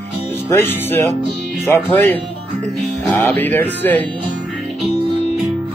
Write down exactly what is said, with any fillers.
Just brace yourself. Start praying. I'll be there to save you.